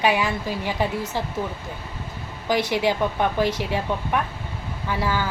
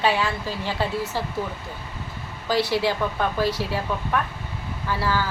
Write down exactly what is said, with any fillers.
काय आणतोय एका दिवसात तोडतोय. पैसे द्या पप्पा, पैसे द्या पप्पा. आणि